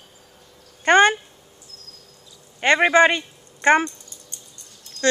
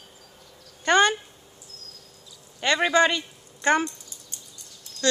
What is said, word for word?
Come on. Everybody, come.